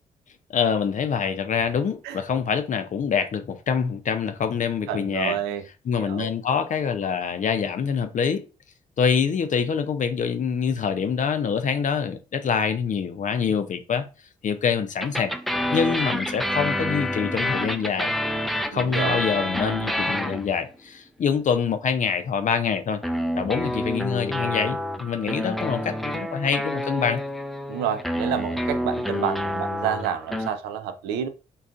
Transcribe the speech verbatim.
Ờ, mình thấy vầy, thật ra đúng là không phải lúc nào cũng đạt được một trăm phần trăm là không đem việc về Chuẩn nhà, rồi, nhưng mà mình hiểu. nên có cái, gọi là, gia giảm cho nó hợp lý. Tùy, ví dụ tùy khối lượng công việc, ví dụ như như thời điểm đó, nửa tháng đó, deadline nó nhiều quá, nhiều việc quá thì ô kê mình sẵn sàng, nhưng mà mình sẽ không có duy trì trong thời gian dài, không bao giờ nên duy trì trong thời gian dài. Ví dụ tuần một hai ngày thôi, ba ngày thôi, và bốn ngày chị phải nghỉ ngơi chẳng hạn vậy. Mình nghĩ đó cũng là một cách rất là hay để mà cân bằng. Đúng rồi, đấy là một cách bạn cân bằng, bạn gia giảm làm sao cho nó hợp lý.